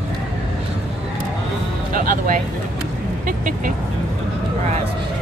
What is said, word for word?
Oh, other way. Right.